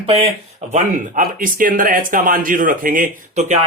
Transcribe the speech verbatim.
पे वन, अब इसके अंदर h का मान जीरो रखेंगे तो क्या